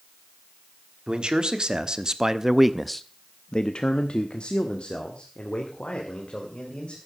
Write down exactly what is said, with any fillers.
To ensure success in spite of their weakness, they determined to conceal themselves and wait quietly until the Indians